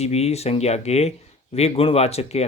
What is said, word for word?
भी संज्ञा के वे गुणवाचक के